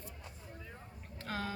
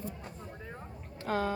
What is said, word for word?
Uh,